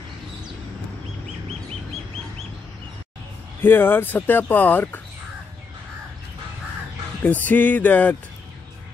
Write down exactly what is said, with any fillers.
Here, Satya Park, you can see that